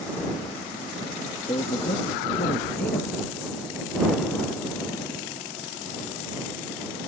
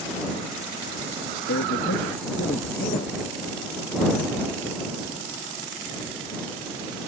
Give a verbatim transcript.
Uhum. Hum.